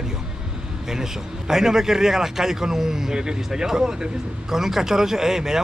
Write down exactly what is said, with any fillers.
En eso. Ahí no ve que riega las calles con un... ¿Qué hiciste? ¿Allá abajo? ¿Te fuiste? Con un cacharro, eh, me da